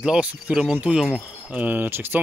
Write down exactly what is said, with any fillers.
Dla osób, które montują, czy chcą